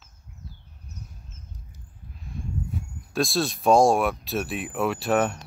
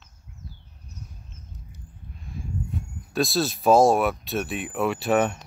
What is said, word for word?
This is follow-up to the O T A